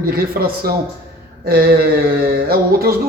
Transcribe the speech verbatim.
de refração, é, é outras doenças.